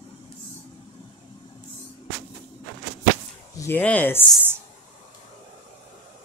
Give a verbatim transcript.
Yes.